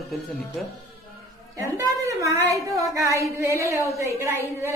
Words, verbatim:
తెలుసా నీకు? ఎంత అవుతుంది? మా అయితే ఒక ఐదు వేలు అవుతాయి, ఇక్కడ ఐదు వేలు